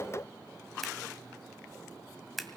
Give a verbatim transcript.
(no speech)